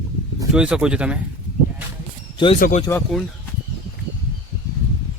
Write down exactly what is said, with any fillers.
જોઈ શકો છો તમે, જોઈ શકો છો આ કુંડ.